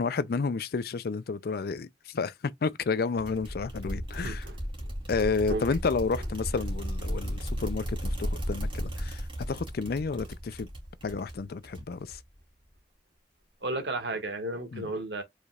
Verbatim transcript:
واحد منهم يشتري الشاشه اللي انت بتقول عليها دي فممكن اجمع منهم شويه حلوين. آه طب انت لو رحت مثلا وال... والسوبر ماركت مفتوح قدامك كده، هتاخد كميه ولا تكتفي بحاجه واحده انت بتحبها بس؟ اقول لك على حاجه، يعني انا ممكن مم. اقول